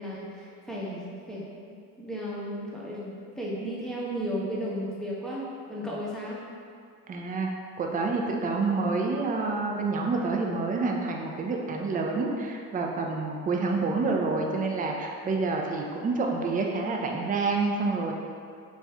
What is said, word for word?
À, phải phải, ờ, gọi phải đi theo nhiều cái đồng nghiệp việc quá. Còn cậu thì sao? À, của tớ thì tụi tớ mới ờ, bên nhóm của tớ thì mới hoàn thành một cái dự án lớn vào tầm cuối tháng tư vừa rồi, cho nên là bây giờ thì cũng trộm vía khá là rảnh rang, xong rồi